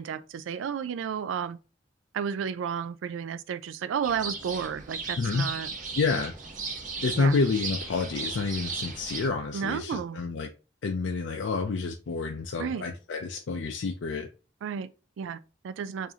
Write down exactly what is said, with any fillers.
depth to say, "Oh, you know, um, I was really wrong for doing this." They're just like, "Oh, well, I was bored." Like, that's Mhm. not Yeah. It's not Yeah. really an apology, it's not even sincere, honestly, it's just No. them, like, admitting, like, "Oh, I was just bored, and so I Right. decided to spill your secret." Right, yeah, that does not